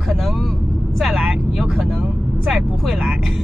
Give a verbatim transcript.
可能再来，有可能再不会来。